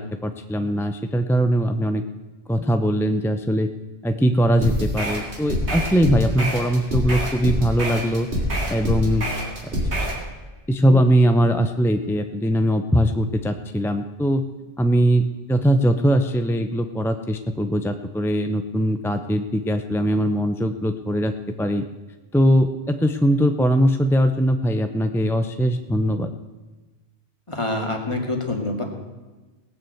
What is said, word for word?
রাখতে পারছিলাম না। সেটার কারণেও আপনি অনেক কথা বললেন যে আসলে আ কি করা যেতে পারে। তো আসলেই ভাই আপনার পরামর্শগুলো খুবই ভালো লাগলো এবং এসব আমি আমার আসলেই যে এতদিন আমি অভ্যাস করতে চাচ্ছিলাম। তো আমি যথাযথ আসলে এগুলো করার চেষ্টা করব যাতে করে নতুন কাজের দিকে আসলে আমি আমার মনোযোগগুলো ধরে রাখতে পারি। তো এত সুন্দর পরামর্শ দেওয়ার জন্য ভাই আপনাকে অশেষ ধন্যবাদ। আ আপনাকেও ধন্যবাদ।